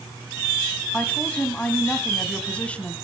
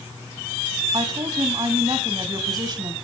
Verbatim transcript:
I told him I knew nothing of your position in